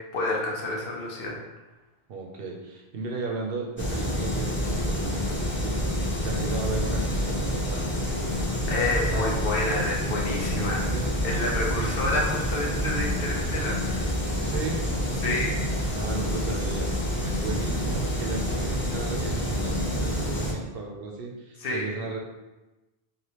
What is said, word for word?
puede alcanzar esa velocidad. Ok. Y mira, y hablando de películas de, de ciencia ficción, ¿te has llegado a ver la que es Interestelar? Eh, muy buena, es buenísima. Es la precursora justamente de Interstellar. Sí. Sí. Ah, no lo sabía. Es buenísima porque la historia está en como en el setenta y cinco o algo así. Sí, Empiezan a